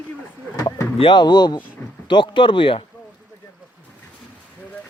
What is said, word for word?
Ya bu doktor bu ya.